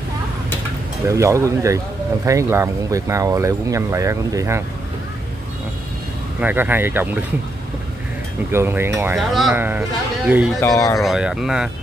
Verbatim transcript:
Liệu giỏi của anh chị, em thấy làm công việc nào liệu cũng nhanh lẹ của anh chị ha. Cái này có hai vợ chồng đi. Anh Cường thì ngoài ảnh ghi to rồi ảnh